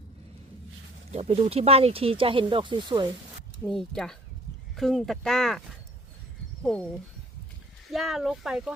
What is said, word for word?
เดี๋ยวไปดูที่บ้านอีกทีจะเห็นดอกสวยๆนี่จ้ะครึ่งตะกร้าโหหญ้ารกไปก็